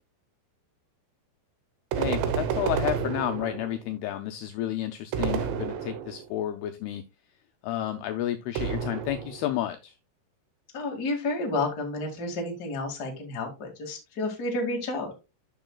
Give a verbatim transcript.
Hey, that's all I have for now. I'm writing everything down. This is really interesting. I'm going to take this forward with me. Um, I really appreciate your time. Thank you so much. Oh, you're very welcome. And if there's anything else I can help with, just feel free to reach out.